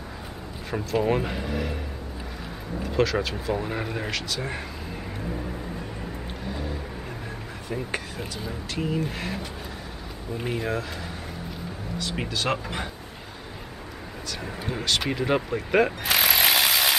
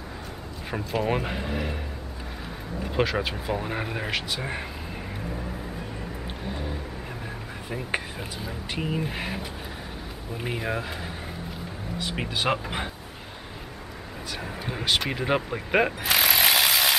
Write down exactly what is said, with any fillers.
from falling. The push rod's from falling out of there, I should say. And then I think that's a nineteen. Let me uh, speed this up. I'm gonna speed it up like that.